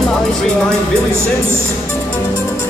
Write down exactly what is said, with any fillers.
one three nine Billy Sims.